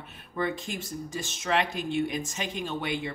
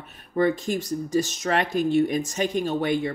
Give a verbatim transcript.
where it keeps distracting you and taking away your